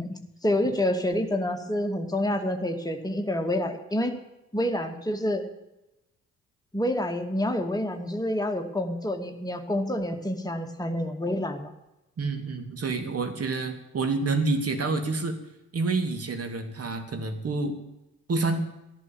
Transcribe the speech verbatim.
所以我就觉得学历真的是很重要，真的可以决定一个人未来，因为未来就是未来，你要有未来，你就是要有工作，你你要工作，你要金钱，你才能有未来嘛。嗯嗯，所以我觉得我能理解到的就是，因为以前的人他可能不不善